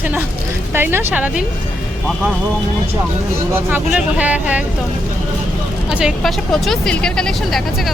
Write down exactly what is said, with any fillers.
না তাই না সারাদিন আগুনের হ্যাঁ হ্যাঁ একদম। আচ্ছা এক পাশে প্রচুর সিল্কের কালেকশন দেখাচ্ছে।